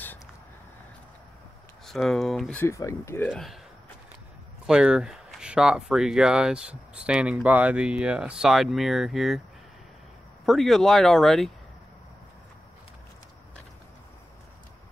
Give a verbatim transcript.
So let me see if I can get a clear shot for you guys. Standing by the uh, side mirror here. Pretty good light already.